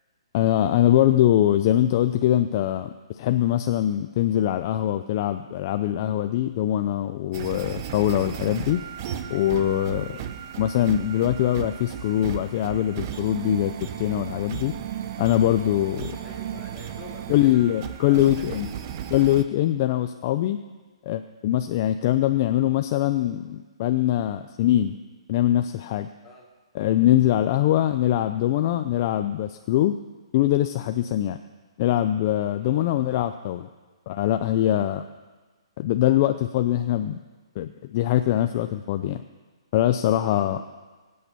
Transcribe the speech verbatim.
انا انا برضو زي ما انت قلت كده، انت بتحب مثلا تنزل على القهوة وتلعب العاب القهوة دي، دومنة وطاولة والحاجات دي. ومثلا دلوقتي بقى بقى في سكرو، بقى في العاب اللي بالكروت دي زي الكوتشينة والحاجات دي. انا برضو كل كل ويك اند كل ويك اند انا واصحابي، آه، مس- يعني الكلام ده بنعمله مثلا بقالنا سنين، بنعمل نفس الحاجة. آه، ننزل على القهوة نلعب دومنا، نلعب سكرو. سكرو ده لسه حديثا يعني. نلعب آه، دومنا ونلعب طاولة. فلا هي ده, ده الوقت الفاضي اللي احنا ب... دي الحاجات اللي بنعملها في الوقت الفاضي يعني. فلا الصراحة